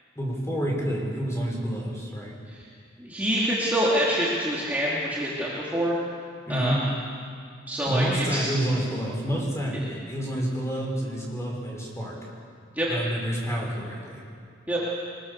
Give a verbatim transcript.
But before he couldn't, it was on his gloves, right? He could still etch it into his hand, which he had done before. Mhm. Um, so, But like, most of the time it was on it's his gloves. Most of the time Yeah. it was on his gloves, and his gloves made a spark, Yep. uh, that burst power correctly. Yep.